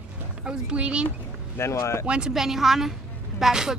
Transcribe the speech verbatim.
I was bleeding. Then what? Went to Benihana, backflip.